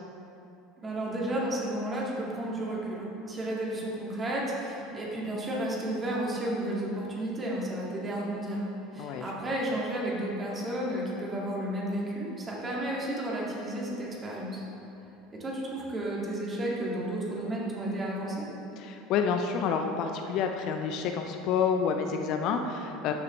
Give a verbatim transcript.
Bah, alors déjà, dans ces moments-là, tu peux prendre du recul, hein, tirer des leçons concrètes et puis bien sûr rester ouvert aussi aux nouvelles opportunités, hein, ça va t'aider à rebondir. Ouais, je Après, comprends. échanger avec d'autres personnes euh, qui peuvent avoir le même vécu, ça permet aussi de relativiser cette expérience. Et toi, tu trouves que tes échecs dans d'autres domaines t'ont aidé à avancer? Ouais, bien sûr. Alors, en particulier après un échec en sport ou à mes examens,